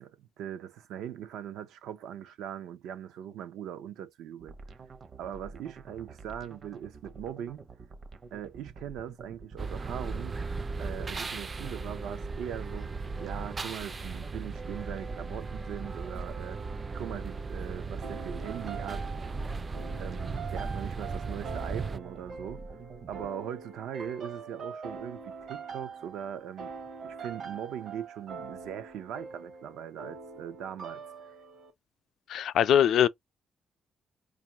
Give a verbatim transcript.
Der, das ist nach hinten gefallen und hat sich Kopf angeschlagen und die haben das versucht, meinem Bruder unterzujubeln. Aber was ich eigentlich sagen will, ist mit Mobbing, äh, ich kenne das eigentlich aus Erfahrung, äh, als ich in der Schule war, war es eher so, ja, guck mal, wie billig dem seine Klamotten sind oder äh, guck mal, wie, äh, was der für ein Handy hat, ähm, der hat noch nicht mal das neueste iPhone oder so. Aber heutzutage ist es ja auch schon irgendwie TikToks oder ähm, ich finde, Mobbing geht schon sehr viel weiter mittlerweile als äh, damals. Also, äh,